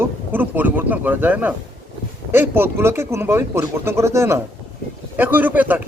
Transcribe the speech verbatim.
কোনো পরিবর্তন করা যায় না, এই পথগুলোকে কোনোভাবেই পরিবর্তন করা যায় না, একই রূপে থাকে।